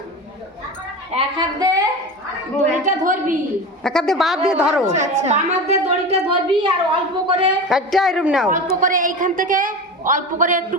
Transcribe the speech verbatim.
এক হাত দিয়ে দড়িটা ধরবি, এক হাত দিয়ে বাদ দিয়ে ধরো, বাম হাত দিয়ে দড়িটা ধরবি আর অল্প করে কাটটা এরকম নাও, অল্প করে এইখান থেকে অল্প করে একটু